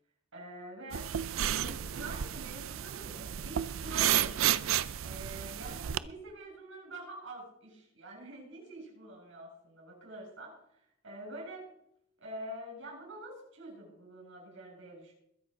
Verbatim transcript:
Lise mezunları daha az iş, yani hiç iş bulamıyor aslında bakılırsa. Eee, böyle, eee, ya buna nasıl çözüm bulunabilir diye düşünüyorum.